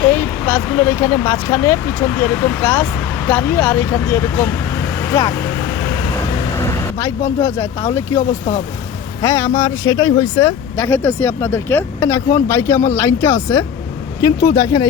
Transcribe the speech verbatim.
এই বাসগুলোর এখানে মাঝখানে পিছন দিয়ে এরকম কাজ গাড়ি আর এখান দিয়ে এরকম ট্রাক, বাইক বন্ধ হয়ে যায় তাহলে কি অবস্থা হবে? হ্যাঁ, আমার সেটাই হয়েছে, দেখাইতেছি আপনাদেরকে। এখন বাইকে আমার লাইনটা আছে, কিন্তু দেখেন